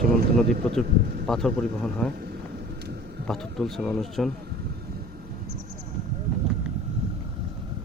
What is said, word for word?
সীমান্ত নদী প্রচুর পাথর পরিবহন হয়, পাথর তুলছে মানুষজন।